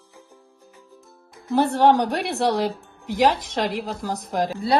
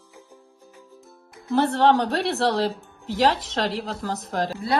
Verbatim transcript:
Ми з вами вирізали п'ять шарів атмосфери. Для